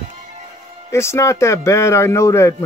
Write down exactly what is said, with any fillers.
It's not that bad. I know that